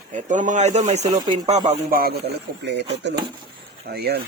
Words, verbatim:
Ito na mga idol, may salupin pa, bagong bago talaga, kompleto ito, no? Ayan.